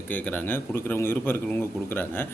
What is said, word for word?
கேட்குறாங்க, கொடுக்குறவங்க விருப்பம் இருக்கிறவங்க கொடுக்குறாங்க.